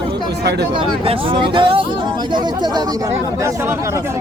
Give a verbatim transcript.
সাইডে